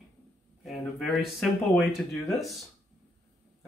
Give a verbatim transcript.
And a very simple way to do this